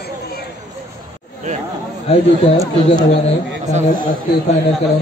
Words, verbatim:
I D card season one, final, final